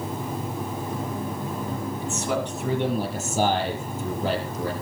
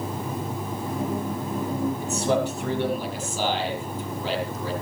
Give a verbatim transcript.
swept through them like a scythe through ripe grain.